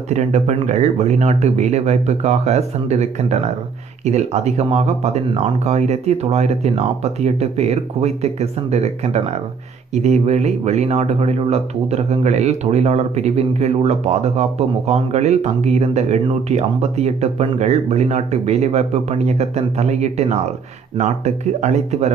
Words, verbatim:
இரண்டு பெண்கள் வெளிநாட்டு வேலைவாய்ப்புக்காக சென்றிருக்கின்றனர். இதில் அதிகமாக பதினான்காயிரத்தி தொள்ளாயிரத்தி நாற்பத்தி எட்டு பேர் குவைத்துக்கு சென்றிருக்கின்றனர். இதேவேளை வெளிநாடுகளில் உள்ள தூதரகங்களில் தொழிலாளர் பிரிவின் கீழ் உள்ள பாதுகாப்பு முகாம்களில் தங்கியிருந்த எண்ணூற்றி ஐம்பத்தி எட்டு பெண்கள் வெளிநாட்டு வேலைவாய்ப்பு பணியகத்தின் தலையீட்டினால் நாட்டுக்கு அழைத்து வர